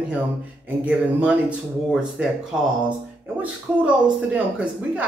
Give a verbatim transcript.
him and giving money towards that cause, and which kudos to them, because we got